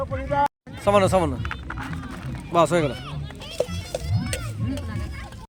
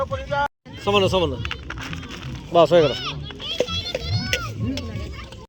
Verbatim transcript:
সামান্য সামান্য বাস হয়ে গেল।